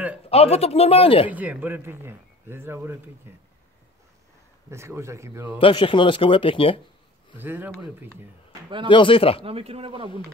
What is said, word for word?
Ale potom normálně. Bude pěkně, bude pěkně. Zítra bude pěkně. Dneska už taky bylo. To je všechno, dneska bude pěkně? Zítra bude pěkně. Jo, zítra. Na mikinu nebo na bundu?